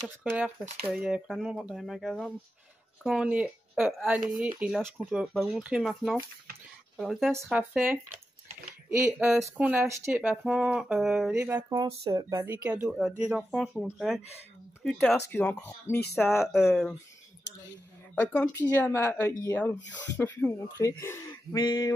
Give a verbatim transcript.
scolaire parce qu'il y avait plein de monde dans les magasins. Quand on est euh, allé, et là je compte bah, vous montrer maintenant. Alors ça sera fait. Et euh, ce qu'on a acheté bah, pendant euh, les vacances, bah, les cadeaux euh, des enfants, je vous montrerai plus tard parce qu'ils ont encore mis ça euh, comme pyjama euh, hier, donc je ne peux plus vous montrer. Mais